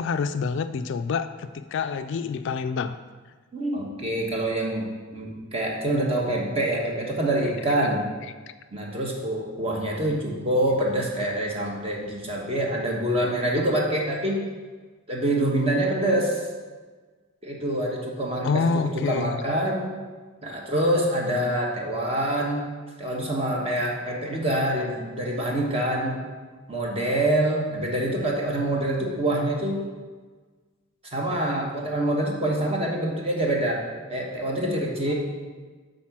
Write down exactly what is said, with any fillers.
harus banget dicoba ketika lagi di Palembang. Oke, kalau yang mm, kayak saya udah tahu pempek ya, pempek itu kan dari ikan. Nah, terus ku- kuahnya itu cukup pedas kayak dari sambal di cabai, ada gula merah juga pakai, tapi lebih dominannya pedas. Itu ada cuka makan, kasih Oh, cuka oke. makan. Nah, terus ada tewan. Tewan itu sama kayak pempek juga dari, dari bahan ikan. Model, nah, beda dari itu kalau tewan sama model itu kuahnya itu sama. Kalau tewan model itu kuahnya sama tapi bentuknya aja beda. Kayak tewan itu kecil-kecil.